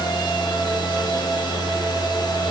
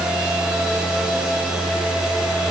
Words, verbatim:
(no speech)